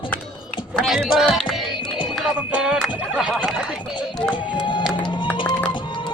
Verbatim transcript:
Happy birthday to you.